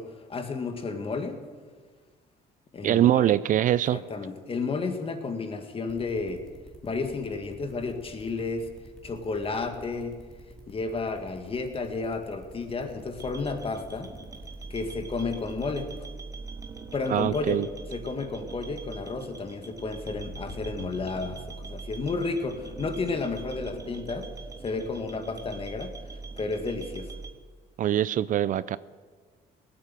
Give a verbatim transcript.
hacen mucho el mole. ¿Y el mole qué es eso? Exactamente. El mole es una combinación de varios ingredientes, varios chiles, chocolate, lleva galletas, lleva tortillas, entonces forma una pasta que se come con mole. Perdón, ah, con okay. pollo. Se come con pollo y con arroz, o también se pueden hacer, en, hacer enmoladas o cosas así. Es muy rico. No tiene la mejor de las pintas, se ve como una pasta negra, pero es delicioso. Oye, súper vaca.